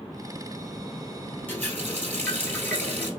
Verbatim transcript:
(no speech)